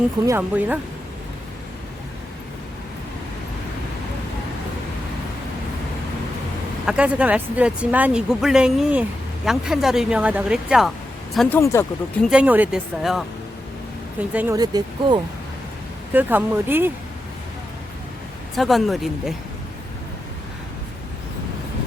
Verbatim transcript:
곰이 안 보이나? 아까 제가 말씀드렸지만 이 고블랭이 양탄자로 유명하다고 그랬죠? 전통적으로 굉장히 오래됐어요. 굉장히 오래됐고 그 건물이 저 건물인데